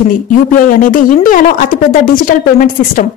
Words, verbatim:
UPI అనేది ఇండియాలో అతిపెద్ద డిజిటల్ పేమెంట్ సిస్టమ్.